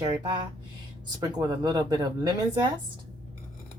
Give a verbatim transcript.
cherry pie. Sprinkle with a little bit of lemon zest.